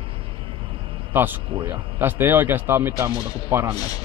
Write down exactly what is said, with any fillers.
taskuun. Ja tästä ei oikeastaan mitään muuta kuin parannetta.